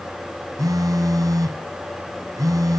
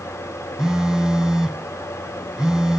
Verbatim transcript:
(no speech)